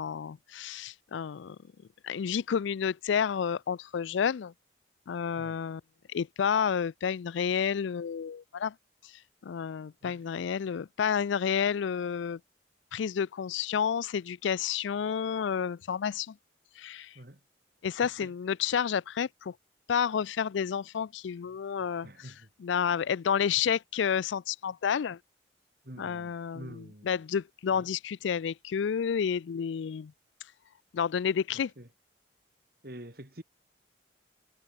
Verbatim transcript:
en un une vie communautaire, heu, entre jeunes, Ouais. heu et pas, heu, pas une réelle, heu, voilà, heu, pas une réelle, heu, pas une réelle, heu, prise de conscience, éducation, heu, formation. Ouais. Et ça, c'est C'est une autre charge après pour pas refaire des enfants qui vont, heu, ben, être dans l'échec, heu, sentimental, Mmh mh. hem, Mmh. bah, de d'en Ouais. discuter avec eux et de les de leur donner des Tout à clés. fait et effecti